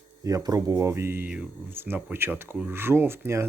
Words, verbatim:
Я пробував її на початку жовтня,